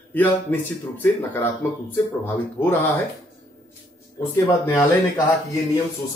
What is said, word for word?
यह निश्चित रूप से नकारात्मक रूप से प्रभावित हो रहा है। उसके बाद न्यायालय ने कहा कि ये नियम